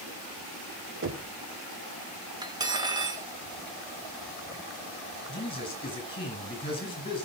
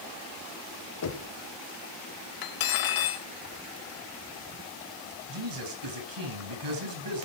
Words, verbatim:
Jesus is a king because his business